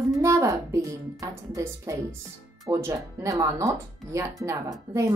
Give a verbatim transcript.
never been at this place. Отже, нема not, є never. They